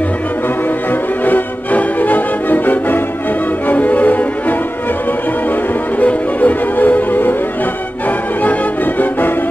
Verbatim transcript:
(no speech)